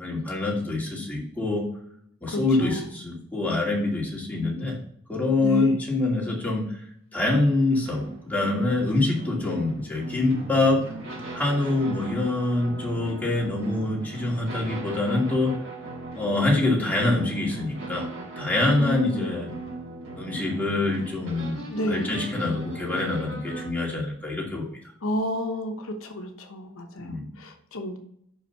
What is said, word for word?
아니면 발라드도 있을 수 있고 뭐 소울도 있을 그렇죠. 수 있고 알앤비도 있을 수 있는데 그런 네. 측면에서 좀 다양성 그다음에 음식도 좀 이제 김밥, 한우 뭐 이런 쪽에 너무 치중하다기보다는 또 어 한식에도 다양한 음식이 있으니까 다양한 이제 음식을 좀 네. 발전시켜 나가고 개발해 나가는 게 중요하지 않을까 이렇게 봅니다. 어 그렇죠, 그렇죠. 맞아요. 음. 좀